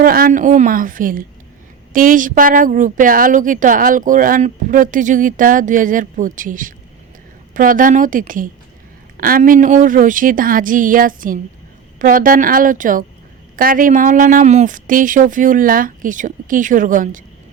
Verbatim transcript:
কোরআন ও মাহফিল তেইশ পারা গ্রুপে আলোকিত আল কোরআন প্রতিযোগিতা দুই হাজার পঁচিশ। প্রধান অতিথি আমিন উর রশিদ হাজি ইয়াসিন। প্রধান আলোচক কারি মাওলানা মুফতি শফিউল্লাহ কিশোরগঞ্জ।